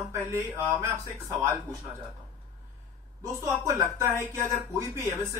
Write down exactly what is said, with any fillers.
पहले आ, मैं आपसे एक सवाल पूछना चाहता हूं दोस्तों, आपको लगता है कि अगर कोई भी एमएसएमई